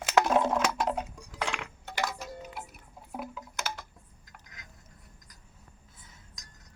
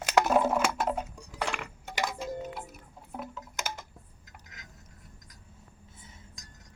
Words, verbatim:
(no speech)